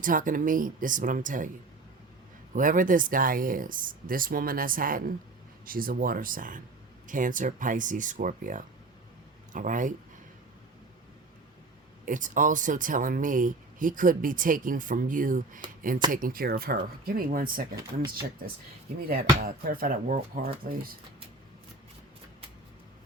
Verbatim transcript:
talking to me, this is what I'm going to tell you. Whoever this guy is, this woman that's hiding, she's a water sign. Cancer, Pisces, Scorpio. All right? It's also telling me he could be taking from you and taking care of her. Give me one second. Let me check this. Give me that, uh, clarify that world card, please.